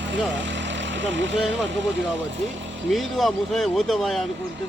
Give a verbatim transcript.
ఇక ఇక ముసలాయిని పట్టుకోపోద్ది కాబట్టి మీరు ఆ ముసలాయి పోతామా అనుకుంటే